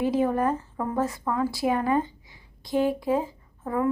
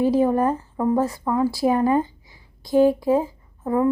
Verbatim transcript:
வீடியோவில் ரொம்ப ஸ்பான்ச்சியான கேக்கு ரொம்ப